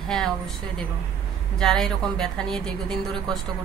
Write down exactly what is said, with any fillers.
হ্যাঁ অবশ্যই দেব। যারা এরকম ব্যথা নিয়ে দীর্ঘদিন ধরে কষ্ট